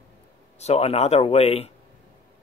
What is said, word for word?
So another way